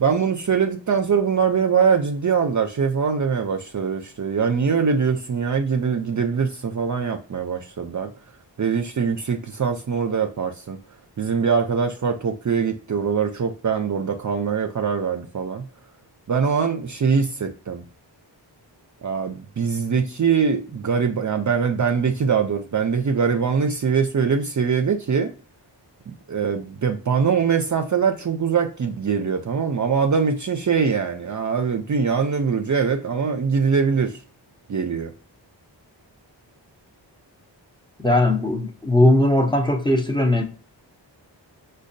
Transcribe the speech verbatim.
Ben bunu söyledikten sonra bunlar beni bayağı ciddiye aldılar. Şey falan demeye başladılar işte. Ya niye öyle diyorsun ya? Gide, gidebilirsin falan yapmaya başladılar. Dedi işte yüksek lisansını orada yaparsın. Bizim bir arkadaş var Tokyo'ya gitti. Oraları çok beğendi. Orada kalmaya karar verdi falan. Ben o an şeyi hissettim. Aa, bizdeki garip yani ben bendeki daha doğrusu bendeki garibanlık seviyesi öyle bir seviyede ki e, ve bana o mesafeler çok uzak gid- geliyor, tamam mı? Ama adam için şey yani abi dünyanın öbür ucu, evet, ama gidilebilir geliyor. Yani bu, bulunduğun ortam çok değiştiriyor net.